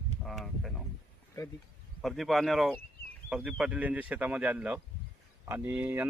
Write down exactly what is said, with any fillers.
काय नाव प्रदीप प्रदीप आनेराव प्रदीप पाटील यांच्या शेतामध्ये आलेलो आणि